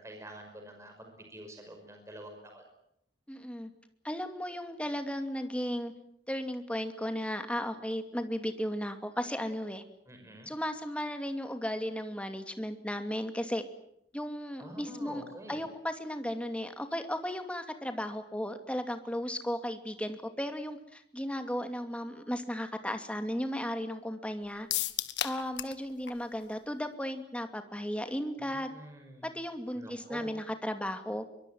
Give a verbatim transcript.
Kailangan ko na nga magbitiw sa loob ng dalawang taon. Mm. Alam mo yung talagang naging turning point ko na, ah, okey magbibitiw na ako kasi ano, eh, Mm. sumasama na rin yung ugali ng management namin kasi yung Ah, mismong okey. ayoko kasi ng gano'n, eh. Okey okey yung mga katrabaho ko, talagang close ko, kaibigan ko, pero yung ginagawa ng mam mas nakakataas sa'min, yung may-ari ng kumpanya, ah, medyo hindi na maganda to the point na papahiyain ka, Hmm, pati yung buntis naku. namin na katrabaho.